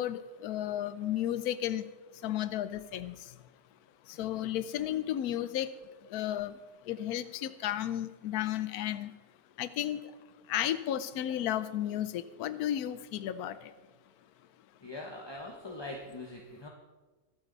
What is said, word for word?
uh, music in some other other sense. So listening to music, uh, it helps you calm down, and I think I personally love music. What do you feel about it? Yeah, I also like music, you know.